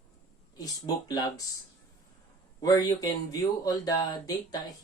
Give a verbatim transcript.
is book logs, where you can view all the data